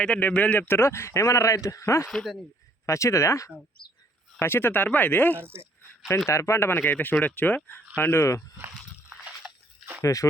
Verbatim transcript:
అయితే డెబ్బై వేలు చెప్తారు. ఏమన్నా రైతు ఫస్ట్ అవుతుందా? ఫస్ట్ అవుతుంది తరపా ఇది ఫ్రెండ్, తరపా అంట మనకైతే చూడొచ్చు. అండ్